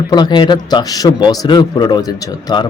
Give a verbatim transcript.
উপলক্ষে এটা চারশো বছরের পুরনো ঐতিহ্য। তার